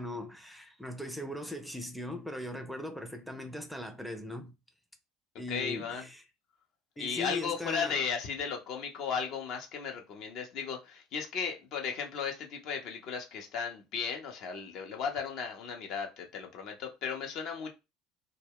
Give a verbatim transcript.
No, no estoy seguro si existió, pero yo recuerdo perfectamente hasta la tres, ¿no? Ok, Y, va. y Y sí, algo fuera de esta... así de lo cómico, algo más que me recomiendes. Digo, y es que, por ejemplo, este tipo de películas que están bien, o sea, le, le voy a dar una, una mirada, te, te lo prometo, pero me suena mucho